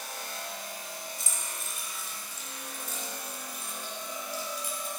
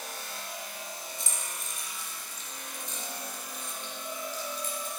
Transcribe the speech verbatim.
(no speech)